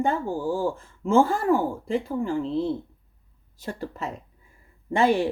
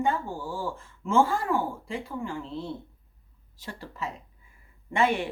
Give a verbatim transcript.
한다고 뭐하노 대통령이 셔트팔 나의